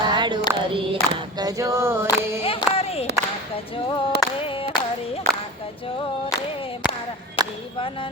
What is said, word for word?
સાડું હરી હાંકજો રે હરી હાંકજો રે હરી હાંકજો રે મારા જીવન